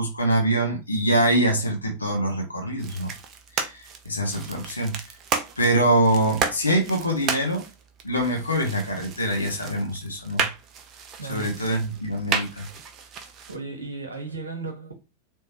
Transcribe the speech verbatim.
busco en avión y ya ahí hacerte todos los recorridos, ¿no? Esa es otra opción. Pero si hay poco dinero, lo mejor es la carretera, ya sabemos eso, ¿no? Claro. Sobre todo en América. Oye, y ahí llegando